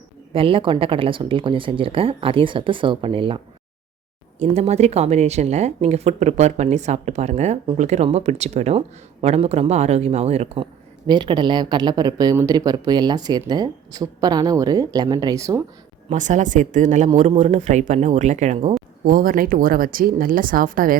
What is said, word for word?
வெள்ளை கொண்டக்கடலை சுண்டல் கொஞ்சம் செஞ்சுருக்கேன், அதையும் சேர்த்து சர்வ் பண்ணிடலாம். இந்த மாதிரி காம்பினேஷனில் நீங்கள் ஃபுட் ப்ரிப்பேர் பண்ணி சாப்பிட்டு பாருங்கள், உங்களுக்கே ரொம்ப பிடிச்சி போயிடும். உடம்புக்கு ரொம்ப ஆரோக்கியமாகவும் இருக்கும். வேர்க்கடலை, கடலைப்பருப்பு, முந்திரி பருப்பு எல்லாம் சேர்ந்து சூப்பரான ஒரு லெமன் ரைஸும், மசாலா சேர்த்து நல்லா மொறு மொறுன்னு ஃப்ரை பண்ண உருளைக்கிழங்கும், ஓவர் நைட் ஊற வச்சு நல்லா சாஃப்டாக வேக